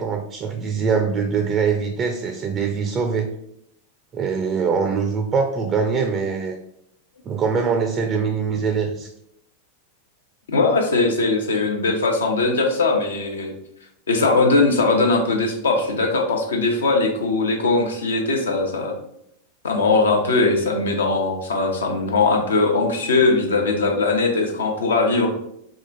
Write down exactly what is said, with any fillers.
Chaque, chaque dixième de degré évité, c'est c'est des vies sauvées. Et on ne joue pas pour gagner, mais mais quand même, on essaie de minimiser les risques. Ouais, ouais, c'est, c'est, c'est une belle façon de dire ça, mais et ça redonne, ça redonne un peu d'espoir, je suis d'accord, parce que des fois, l'éco, l'éco-anxiété, ça, ça, ça me range un peu et ça me met dans, ça, ça me rend un peu anxieux vis-à-vis de la planète. Est-ce qu'on pourra vivre